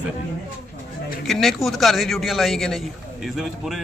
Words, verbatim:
ਕਿੰਨੇ ਕੁ ਅਧਿਕਾਰੀ ਦੀਆਂ ਡਿਊਟੀਆਂ ਲਾਈਆਂ ਗਈਆਂ ਨੇ ਜੀ ਇਸ ਦੇ ਵਿੱਚ? ਪੂਰੇ